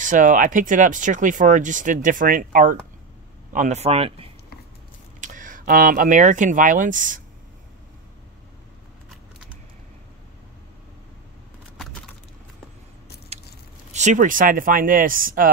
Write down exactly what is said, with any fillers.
So I picked it up strictly for just a different art on the front. Um, American Violence. Super excited to find this. Uh,